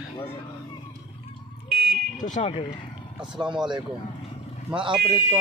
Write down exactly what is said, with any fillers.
अस्सलाम वालेकुम। मैं आप